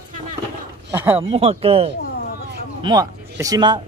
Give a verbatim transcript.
默哥，默，这是吗？